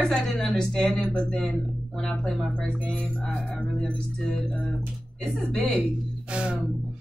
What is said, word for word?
First, I didn't understand it, but then when I played my first game, I, I really understood. Uh, this is big. Um,